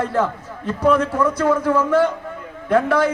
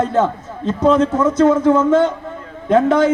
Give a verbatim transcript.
ഇപ്പോൾ അത് കുറച്ച് കുറച്ച് വന്ന് രണ്ടായിരത്തി